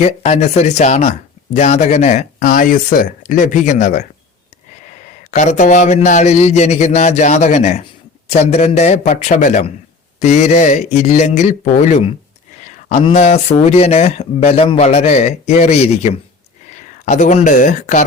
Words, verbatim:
അനുസരിച്ചാണ് ജാതകന് ആയുസ് ലഭിക്കുന്നത്. കറുത്തവാവിൻ നാളിൽ ജനിക്കുന്ന ജാതകന് ചന്ദ്രൻ്റെ പക്ഷബലം തീരെ ഇല്ലെങ്കിൽ പോലും അന്ന് സൂര്യന് ബലം വളരെ ഏറിയിരിക്കും. അതുകൊണ്ട്